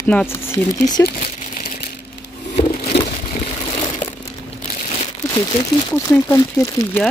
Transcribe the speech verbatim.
пятнадцать семьдесят. Вот эти очень вкусные конфеты. Я